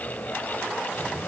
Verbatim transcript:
(no speech)